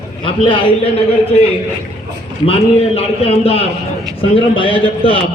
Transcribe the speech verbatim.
आपल्या अहिल्यानगरचे माननीय लाडके आमदार संग्राम भाया जगताप